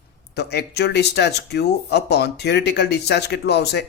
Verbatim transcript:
તો actual discharge ક્યુ upon theoretical discharge કેટલું આવશે?